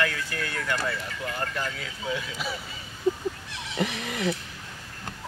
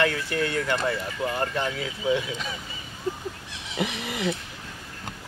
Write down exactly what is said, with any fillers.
Ayo cek yang sampai aku harga gitu.